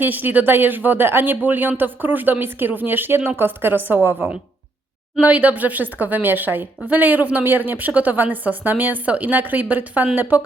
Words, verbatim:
Jeśli dodajesz wodę, a nie bulion, to wkrusz do miski również jedną kostkę rosołową. No i dobrze wszystko wymieszaj. Wylej równomiernie przygotowany sos na mięso i nakryj brytwannę po